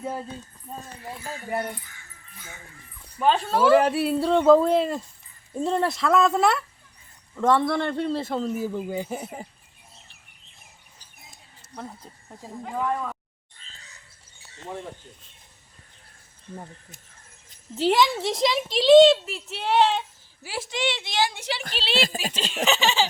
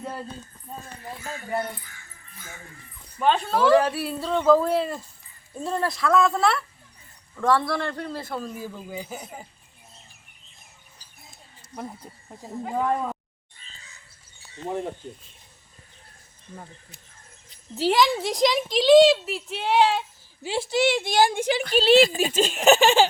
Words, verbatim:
ইন্দ্র বউ ইন্দ্র না শালা আছে না রঞ্জনের ফিল্মে সম্বন্ধে বউ মনে হচ্ছে জিয়ান জিশান ক্লিপ দিচ্ছে বৃষ্টি জিয়ান জিশান ক্লিপ দিচ্ছে